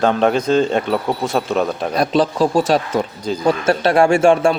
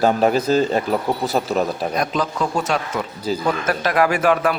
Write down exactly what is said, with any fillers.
দাম রাখেছে এক লক্ষ পঁচাত্তর হাজার টাকা। এক লক্ষ পঁচাত্তর। জি জি। প্রত্যেকটা গাভী দরদাম